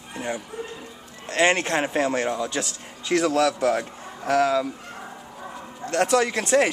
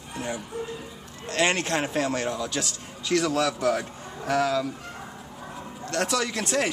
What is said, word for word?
you know, any kind of family at all. Just, she's a love bug. Um, that's all you can say.